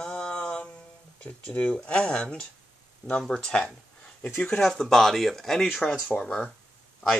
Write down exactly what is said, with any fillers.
Um, to, to do, and number ten. If you could have the body of any Transformer, that